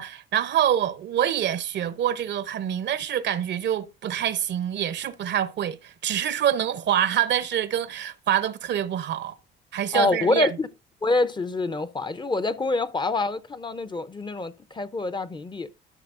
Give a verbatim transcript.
然后我也学过这个旱冰，但是感觉就不太行，也是不太会，只是说能滑，但是跟滑的特别不好，还需要哦，再练。我也是，我也只是能滑，就是我在公园滑的话，会看到那种就是那种开阔的大平地，